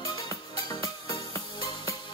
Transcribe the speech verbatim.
(no speech)